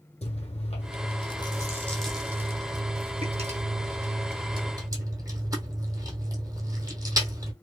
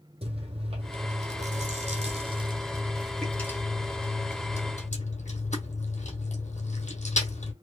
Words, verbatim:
(no speech)